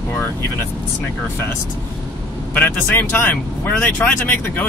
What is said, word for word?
or even a Snicker Fest. But at the same time, where they tried to make the Ghost